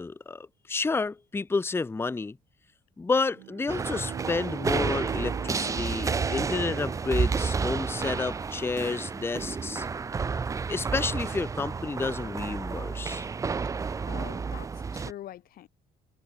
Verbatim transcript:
Sure, people save money, but they also spend more on electricity, internet upgrades, home setup, chairs, desks, especially if your company doesn't reimburse. True, I think.